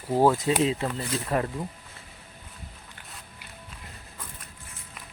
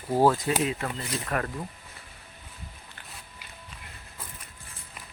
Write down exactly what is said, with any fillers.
કૂવો છે એ તમને દેખાડ દઉં.